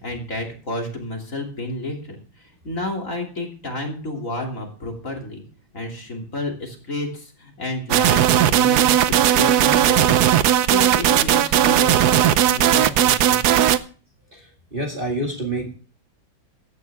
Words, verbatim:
and that caused muscle pain later. Now I take time to warm up properly, and simple scratches and Yes, I used to make